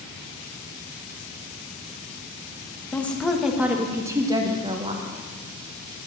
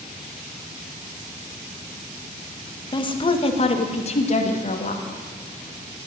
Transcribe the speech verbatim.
I suppose they thought it would be too dirty for a walk.